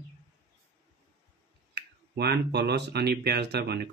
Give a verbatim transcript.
one plus अनि प्याज त भनेको